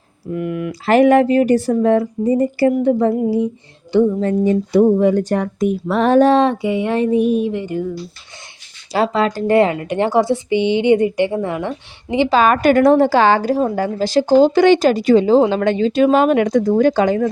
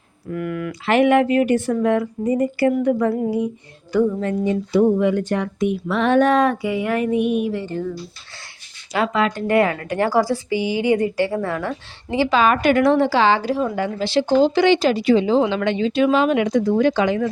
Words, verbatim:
I love you December നിനക്കെന്തു ഭംഗി, തൂമഞ്ഞിൻ തൂവൽ ചാർത്തി മാലാഖയായി നീ വരൂ. ആ പാട്ടിൻ്റെ ആണ് കേട്ടോ. ഞാൻ കുറച്ച് സ്പീഡ് ചെയ്ത് ഇട്ടേക്കുന്നതാണ്. എനിക്ക് പാട്ടിടണമെന്നൊക്കെ ആഗ്രഹം ഉണ്ടായിരുന്നു, പക്ഷേ കോപ്പിറൈറ്റ് അടിക്കുമല്ലോ. നമ്മുടെ യൂട്യൂബ് മാമൻ്റെ അടുത്ത് ദൂരെ കളയുന്നത്